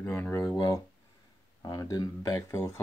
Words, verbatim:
doing really well. Um, I didn't backfill a couple